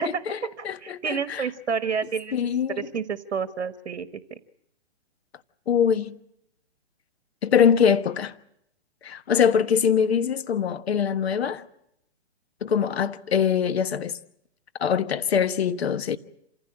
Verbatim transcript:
Tienen su historia, tienen sus historias Sí. incestuosas, sí, sí, sí. Uy, ¿pero en qué época? O sea, porque si me dices como en la nueva, como, ac- eh, ya sabes, ahorita Cersei y todos ellos.